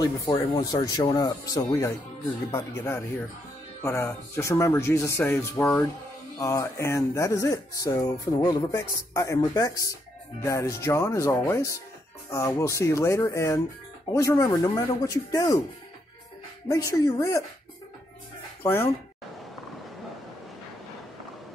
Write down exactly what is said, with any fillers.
before everyone started showing up, so we got we're about to get out of here. But uh, just remember, Jesus saves, word, uh, and that is it. So from the world of Ripex, I am Ripex. That is John, as always. Uh, we'll see you later, and always remember, no matter what you do, make sure you rip, clown.